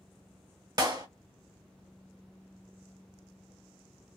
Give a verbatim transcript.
(no speech)